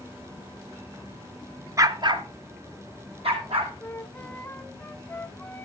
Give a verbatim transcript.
(no speech)